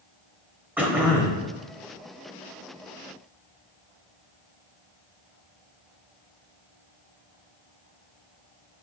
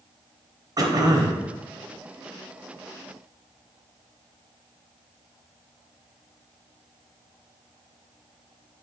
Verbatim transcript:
(no speech)